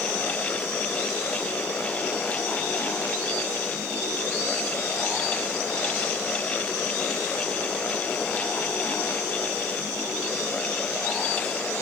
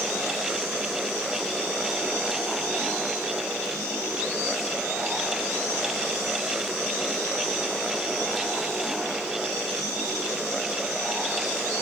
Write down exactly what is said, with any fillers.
(no speech)